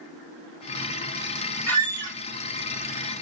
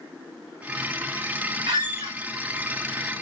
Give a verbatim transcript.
(no speech)